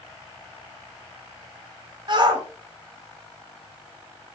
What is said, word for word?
(no speech)